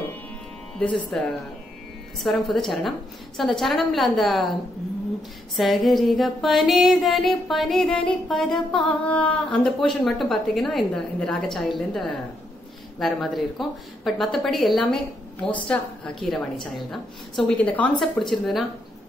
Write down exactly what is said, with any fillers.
This is the swaram for the charanam. So the charanam la the sagariga panidani panidani padapa and the portion mattum pathina in the in the raga chayil in the வேற மாதிரி இருக்கும். But மத்தபடி எல்லாமே மோஸ்டா கீரவாணி சாயல் தான். So உங்களுக்கு இந்த கான்செப்ட் பிடிச்சிருந்ததுன்னா